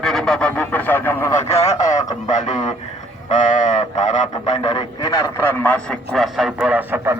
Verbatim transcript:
Dari Bapak Gubernur saja saja uh, kembali uh, para pemain dari Kinartran masih kuasai bola setan.